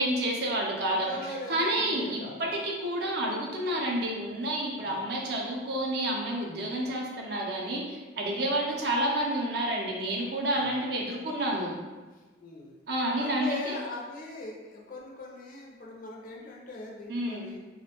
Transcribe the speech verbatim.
ఏం చేసేవాళ్ళు కాదు. కానీ ఇప్పటికి కూడా అడుగుతున్నారండి. ఉన్నాయి ఇప్పుడు అమ్మాయి చదువుకొని, అమ్మాయి ఉద్యోగం చేస్తున్నా గాని, అడిగేవాళ్ళు చాలా మంది ఉన్నారండి. నేను కూడా అలాంటివి ఎదుర్కున్నాను. హ్మ్. ఆ! అంటే నేనడిగితే అది కొన్ని కొన్ని ఇప్పుడు మనకేంటంటే హ్మ్. దీంట్లోని